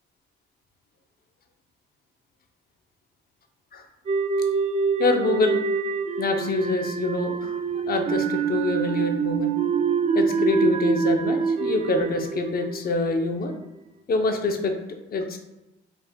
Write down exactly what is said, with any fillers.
Your Google Maps uses, you know, artistic to evaluate movement. Its creativity is unmatched. You cannot escape its uh, humor. You must respect its